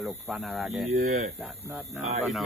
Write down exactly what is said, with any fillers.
Look fan again. Yeah. That not now. Uh,